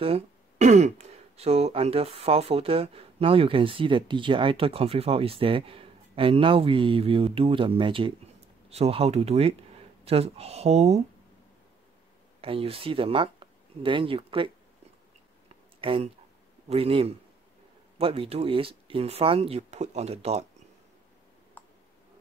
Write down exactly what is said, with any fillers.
So under file folder, now you can see that D J I dot config file is there, and now we will do the magic. So how to do it? Just hold and you see the mark, then you click and rename. What we do is in front you put on the dot,